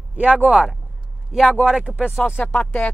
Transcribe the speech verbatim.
E agora? E agora que o pessoal se apateca.